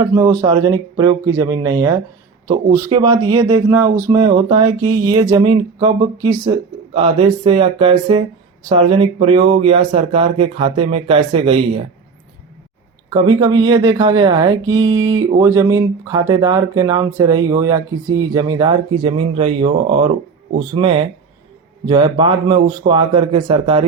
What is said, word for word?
में वो सार्वजनिक प्रयोग की ज़मीन नहीं है, तो उसके बाद ये देखना उसमें होता है कि ये ज़मीन कब किस आदेश से या कैसे सार्वजनिक प्रयोग या सरकार के खाते में कैसे गई है। कभी कभी ये देखा गया है कि वो ज़मीन खातेदार के नाम से रही हो या किसी ज़मींदार की ज़मीन रही हो और उसमें जो है बाद में उसको आकर के सरकारी